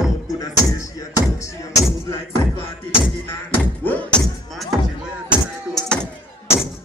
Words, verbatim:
Don't put a say she a talk, she a move like the party beginner. Whoa, man, she wear the light on.